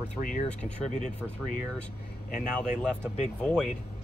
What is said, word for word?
for three years, contributed for three years, and now they left a big void